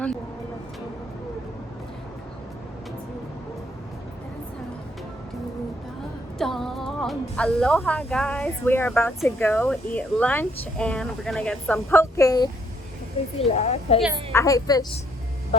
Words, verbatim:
Aloha guys, we are about to go eat lunch and we're gonna get some poke kasi I hate fish.